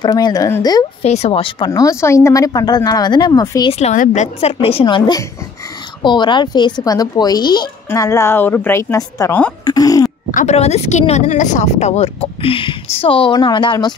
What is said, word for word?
அப்புறமேல் வந்து ஃபேஸை வாஷ் பண்ணணும். ஸோ இந்த மாதிரி பண்ணுறதுனால வந்து நம்ம ஃபேஸில் வந்து ப்ளட் சர்க்குலேஷன் வந்து ஓவரால் ஃபேஸுக்கு வந்து போய் நல்லா ஒரு பிரைட்னஸ் தரும். அப்புறம் வந்து ஸ்கின் வந்து நல்லா சாஃப்டாகவும் இருக்கும். ஸோ நான் வந்து ஆல்மோஸ்ட்